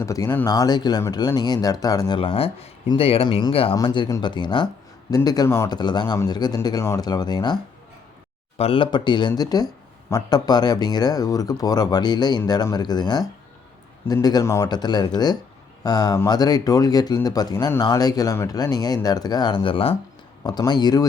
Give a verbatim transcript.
பார்த்திங்கன்னா நாலே கிலோமீட்டரில் நீங்கள் இந்த இடத்த அடைஞ்சிடலாங்க. இந்த இடம் எங்கே அமைஞ்சிருக்குன்னு பார்த்தீங்கன்னா திண்டுக்கல் மாவட்டத்தில் தாங்க அமைஞ்சிருக்கு. திண்டுக்கல் மாவட்டத்தில் பார்த்திங்கன்னா பள்ளப்பட்டியிலேருந்துட்டு மட்டப்பாறை அப்படிங்கிற ஊருக்கு போகிற வழியில் இந்த இடம் இருக்குதுங்க. திண்டுக்கல் மாவட்டத்தில் இருக்குது. மதுரை டோல்கேட்லேருந்து பார்த்திங்கன்னா நாலே கிலோமீட்டரில் நீங்கள் இந்த இடத்துக்கு அடைஞ்சிடலாம். மொத்தமாக இருபது